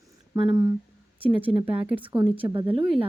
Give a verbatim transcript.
మనం చిన్న చిన్న ప్యాకెట్స్ కొనిచ్చే బదులు ఇలా